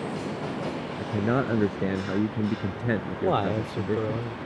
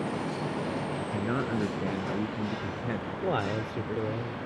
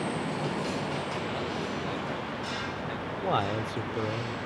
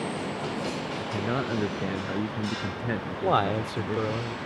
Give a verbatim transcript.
I cannot understand how you can be content with Why? It's super